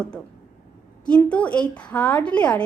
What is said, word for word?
হতো, কিন্তু এই থার্ড লেয়ারে